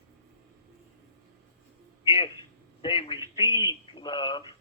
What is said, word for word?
if they receive love